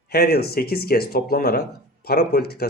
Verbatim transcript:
her yıl sekiz kez toplanarak para politikası